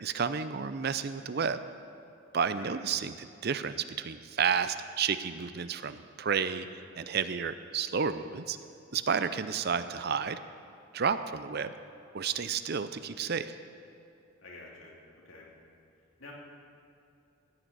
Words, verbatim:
is coming or messing with the web. By noticing the difference between fast, shaky movements from prey and heavier, slower movements, the spider can decide to hide, drop from the web, or stay still to keep safe. I got you. Okay. Now,